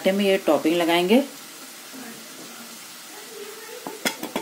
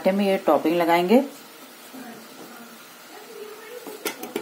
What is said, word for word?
में ये टॉपिंग लगाएंगे।